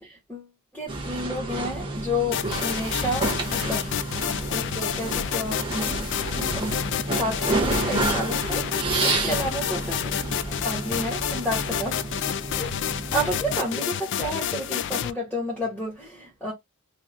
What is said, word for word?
के तीन लोग हैं जो हमेशा मतलब एक कहते हैं साथ में इसके अलावा तो फैमिली है दैट्स अनफ। आप अपने फैमिली के साथ क्या एक्टिविटीज पसंद करते हो? मतलब